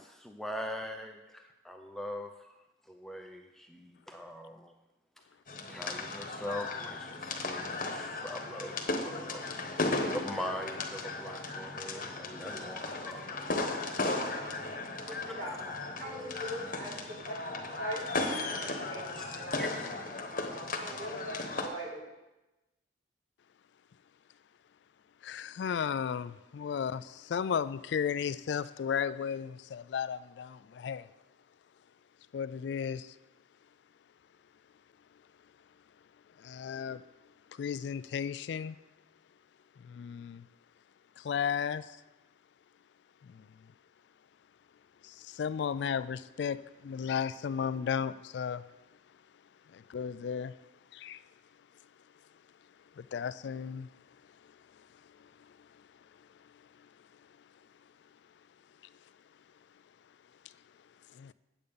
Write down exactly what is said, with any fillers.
swag. I love the way she um, carries herself. I love the mind of a black woman. Um, well, some of them carry themselves the right way, so a lot of them don't, but hey, it's what it is. Uh, presentation, mm, class, mm. Some of them have respect, but like some of them don't, so that goes there. Without saying.